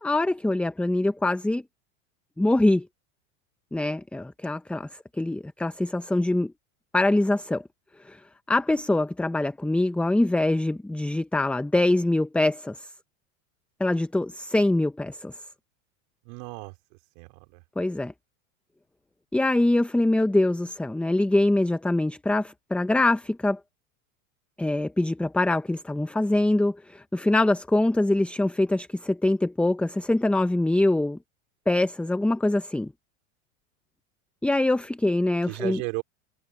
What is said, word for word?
A hora que eu olhei a planilha eu quase morri, né, é aquela aquelas aquele aquela sensação de paralisação. A pessoa que trabalha comigo, ao invés de digitar lá dez mil peças, ela digitou cem mil peças. Nossa senhora. Pois é. E aí eu falei: "Meu Deus do céu", né, liguei imediatamente pra pra gráfica, eh, pedi pra parar o que eles estavam fazendo. No final das contas, eles tinham feito acho que setenta e poucas, sessenta e nove mil peças, alguma coisa assim. E aí eu fiquei, né, eu Que já falei gerou